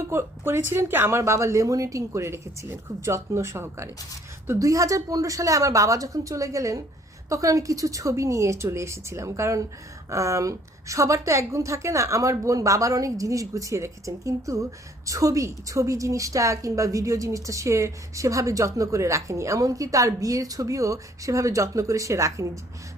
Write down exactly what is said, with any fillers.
করেছিলেন কি, আমার বাবা লেমনেটিং করে রেখেছিলেন খুব যত্ন সহকারে। তো দুই হাজার পনেরো সালে আমার বাবা যখন চলে গেলেন তখন আমি কিছু ছবি নিয়ে চলে এসেছিলাম, কারণ সবার তো একগুণ থাকে না। আমার বোন বাবার অনেক জিনিস গুছিয়ে রেখেছেন, কিন্তু ছবি ছবি জিনিসটা কিংবা ভিডিও জিনিসটা সে সেভাবে যত্ন করে রাখেনি, এমনকি তার বিয়ের ছবিও সেভাবে যত্ন করে সে রাখেনি।